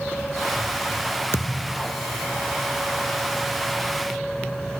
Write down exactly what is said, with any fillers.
(no speech)